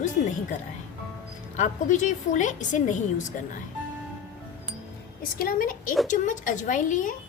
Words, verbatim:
Use नहीं करा है। आपको भी जो ये फूल है इसे नहीं यूज़ करना है। इसके अलावा मैंने एक चम्मच अजवाइन ली है